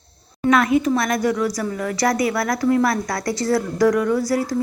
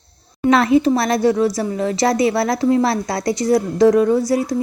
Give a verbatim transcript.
नाही तुम्हाला दररोज जमलं, ज्या देवाला तुम्ही मानता त्याची जर दररोज जरी तुम्ही